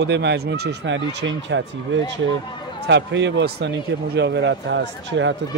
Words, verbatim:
خود مجموعه چشمعلی، چه این کتیبه، چه تپه باستانی که مجاورت هست، چه حتی